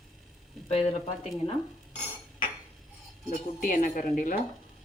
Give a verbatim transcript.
இப்போ இதில் பார்த்தீங்கன்னா இந்த குட்டி எண்ணெய் கரண்டியில்